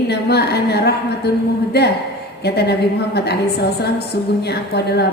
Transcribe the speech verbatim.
Nama ana rahmatun muhdah, kata Nabi Muhammad alaihi wasallam, sungguhnya aku adalah